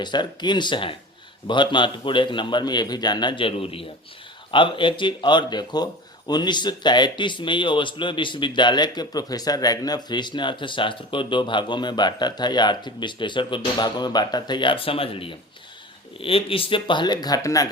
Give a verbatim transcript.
Sir Keynes हैं, बहुत महत्वपूर्ण एक नंबर में ये भी जानना जरूरी है। अब एक चीज़ और देखो, उन्नीस सौ तैंतीस में ये ओस्लो विश्वविद्यालय के प्रोफेसर रैगनर फ्रिश ने अर्थशास्त्र को दो भागों में बांटा था, या आर्थिक विश्लेषण को दो भागों में बांटा था, ये आप समझ लिए। एक इससे पहले घटना